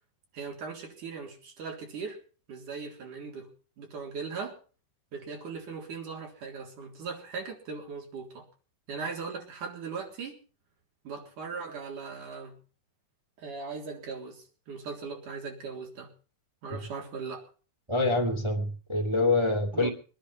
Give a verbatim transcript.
هي ما بتعملش كتير، يعني مش بتشتغل كتير، مش زي الفنانين ب- بتوع جيلها. بتلاقيها كل فين وفين ظاهرة في حاجة، بس لما بتظهر في حاجة بتبقى مظبوطة. يعني عايز أقولك لحد دلوقتي بتفرج على آه، عايزة أتجوز، المسلسل اللي هو بتاع عايزة أتجوز ده، معرفش عارفه ولا لأ. اه يا عم سامع اللي هو كل هو